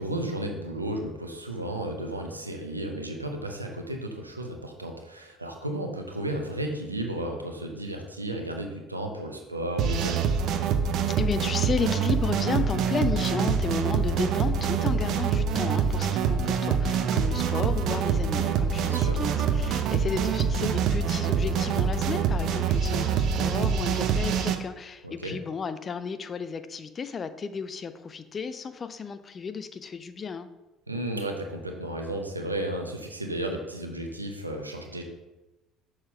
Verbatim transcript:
Grosse journée de boulot, je me pose souvent euh, devant une série, euh, mais j'ai peur de passer à côté d'autres choses importantes. Alors comment on peut trouver un vrai équilibre entre se divertir et garder du temps pour le sport ou la famille? Eh bien, tu sais, l'équilibre vient en planifiant tes moments de détente tout en gardant du temps hein, pour ce qui compte pour toi, comme le sport ou voir les amis, hein, comme tu l'as si bien dit. Essaie de te fixer des petits objectifs dans la semaine, par exemple une séance de sport ou un café avec quelqu'un. Et puis Ok. bon, alterner, tu vois, les activités, ça va t'aider aussi à profiter sans forcément te priver de ce qui te fait du bien, hein. Hmm, ouais, t'as complètement raison, c'est vrai, hein, se fixer d'ailleurs des petits objectifs euh, change